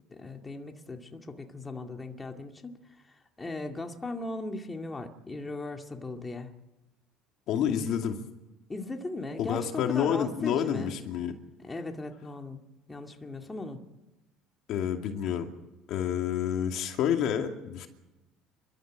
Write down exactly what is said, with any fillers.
e, değinmek istedim şimdi çok yakın zamanda denk geldiğim için. E, Gaspar Noé'nin bir filmi var, Irreversible diye. Onu izledim. İzledin mi? O Gerçekten o Gaspar kadar Noé, rahatsız edici Noé'nmiş mi? mi? Evet evet, Noah'nın. Yanlış bilmiyorsam onun. Ee, bilmiyorum. Ee, şöyle